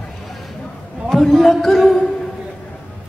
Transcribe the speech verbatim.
भुल्ला करो